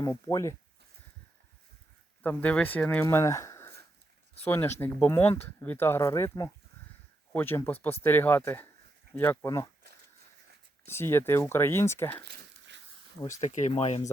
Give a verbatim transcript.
в полі. Там де висіяний в мене соняшник Бомонт від Агроритму. Хочемо поспостерігати, як воно сіяти українське. Ось такий маємо.